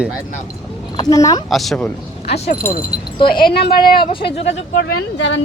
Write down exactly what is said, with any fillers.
ভাইয়ের নাম? আপনার নাম? আশরাফুল। আশরাফুল। তো এই নাম্বারে অবশ্যই যোগাযোগ করবেন যারা